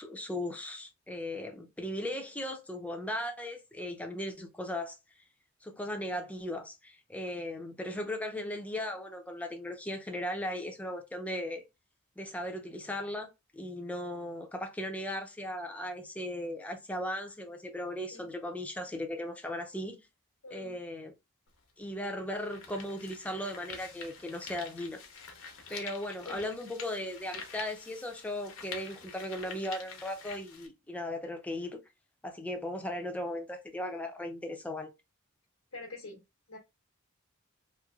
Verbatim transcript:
su- sus eh, privilegios, sus bondades, eh, y también tiene sus cosas, sus cosas negativas. Eh, pero yo creo que al final del día, bueno, con la tecnología en general hay- es una cuestión de, de saber utilizarla y no, capaz que no negarse a, a ese, a ese avance o ese progreso, entre comillas, si le queremos llamar así, eh, y ver, ver cómo utilizarlo de manera que, que no sea dañina. Pero bueno, hablando un poco de, de amistades y eso, yo quedé en juntarme con una amiga ahora en un rato y, y nada, voy a tener que ir. Así que podemos hablar en otro momento de este tema que me reinteresó, ¿vale? Claro que sí.